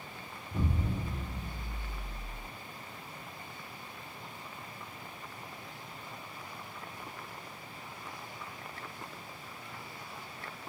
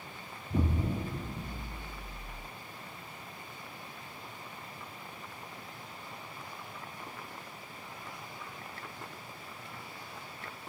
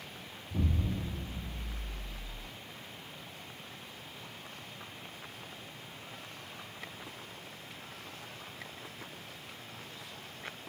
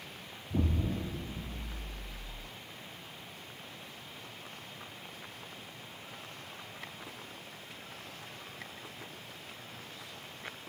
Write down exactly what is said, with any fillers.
(no speech)